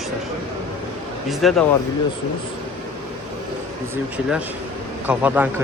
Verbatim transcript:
Bizde de var biliyorsunuz. Bizimkiler kafadan kır.